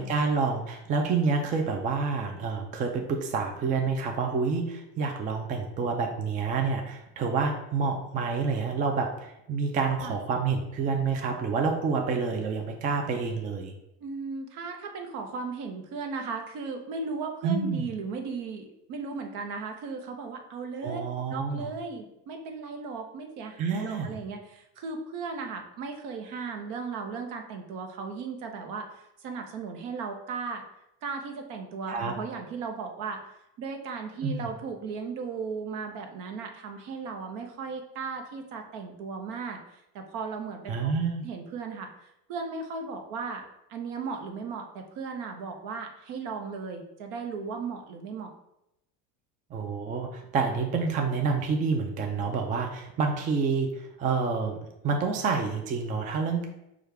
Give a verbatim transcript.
กล้าลอง แล้วทีเนี้ยเคยแบบว่า เอ่อ เคยไปปรึกษาเพื่อนไหมครับว่า "อุ๊ย อยากลองแต่งตัวแบบเนี้ยเนี่ย เธอว่าเหมาะไหม?" อะไรเงี้ย เราแบบมีการขค่อะ ความเห็นเพื่อนไหมครับ? หรือว่าเรากลัวไปเลย เรายังไม่กล้าไปเองเลย? อืม ถ้า ถ้าเป็นขอความเห็นเพื่อนนะคะ คือไม่รู้ว่าเพือื่อนดีหรือม ไม่ดี ไม่รู้เหมือนกันนะคะ คือเขาบอกว่า "เอาเลอ๋ย ลองเลอ ย ไม่เป็นไรหรอก ไม่เสียหายหรอก" อะไรออา ย่างเงี้ย คือเพื่อนน่ะค่ะไม่เคยห้ามเรื่องเรา เรื่องการแต่งตัว เขายิ่งจะแบบว่าสนับสนุนให้เรากล้า กล้าที่จะแต่งตัวครค่ะ เพราะับ อย่างที่เราบอกว่า ด้วยการทอืี่เราม ถูกเลี้ยงดูมาแบบนั้นน่ะ ทำให้เราอะไม่ค่อยกล้าที่จะแต่งตัวมาก แต่พอเราเหมือนไปอขอความา เห็นเพื่อนค่ะ เพื่อนไม่ค่อยบอกว่า อันเนี้ยเหมาะหรือไม่เหมาะ แต่เพื่อนน่ะบอกว่า "ให้ลองเลย จะได้รู้ว่าเหมาะหรือไม่เหมาะ" โอ้โฮ แต่อันนี้เป็นคำแนะนำที่ดีเหมือนกันเนาะ แบบว่าบางที เอ่อ มันต้องใส่จริง ๆ เนาะ ถ้าเรื่อง